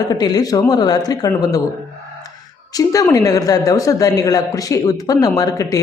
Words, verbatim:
ಮಾರುಕಟ್ಟೆಯಲ್ಲಿ ಸೋಮವಾರ ರಾತ್ರಿ ಕಂಡುಬಂದವು. ಚಿಂತಾಮಣಿ ನಗರದ ದವಸ ಧಾನ್ಯಗಳ ಕೃಷಿ ಉತ್ಪನ್ನ ಮಾರುಕಟ್ಟೆ